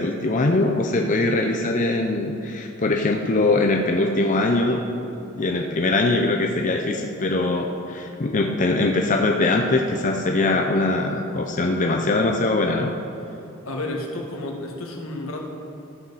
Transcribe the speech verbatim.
el último año o se puede realizar en, por ejemplo, en el penúltimo año y en el primer año. Yo creo que sería difícil, pero em- empezar desde antes quizás sería una opción demasiado, demasiado buena, ¿no? A ver, esto como esto es un gran